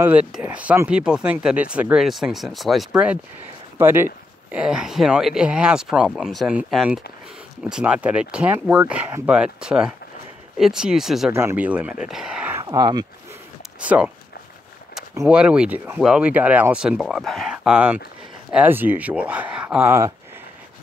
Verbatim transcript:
that some people think that it's the greatest thing since sliced bread, but it, uh, you know, it, it has problems, and and it's not that it can't work, but uh, its uses are going to be limited. Um, so, what do we do? Well, we got Alice and Bob, um, as usual. Uh,